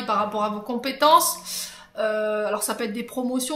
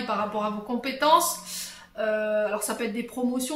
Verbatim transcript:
par rapport à vos compétences. Euh, alors ça peut être des promotions